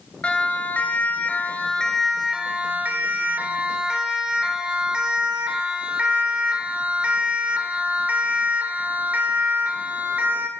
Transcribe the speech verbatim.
(no speech)